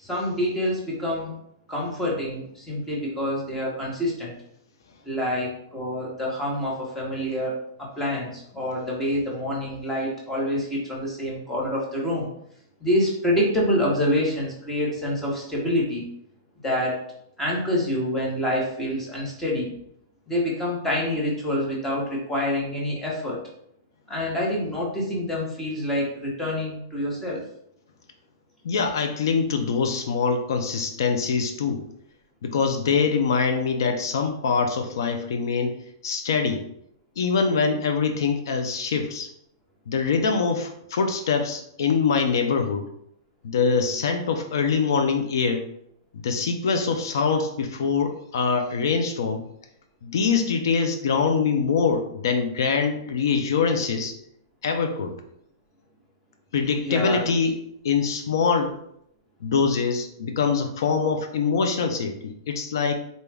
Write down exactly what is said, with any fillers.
Some details become comforting simply because they are consistent, like uh, the hum of a familiar appliance or the way the morning light always hits on the same corner of the room. These predictable observations create sense of stability that anchors you when life feels unsteady. They become tiny rituals without requiring any effort. And I think noticing them feels like returning to yourself. Yeah, I cling to those small consistencies too, because they remind me that some parts of life remain steady even when everything else shifts. The rhythm of footsteps in my neighborhood, the scent of early morning air, the sequence of sounds before a rainstorm, these details ground me more than grand reassurances ever could. Yeah, Predictability in small doses becomes a form of emotional safety. It's like